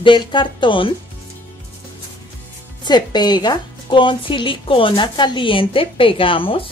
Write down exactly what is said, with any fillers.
del cartón se pega con silicona caliente, pegamos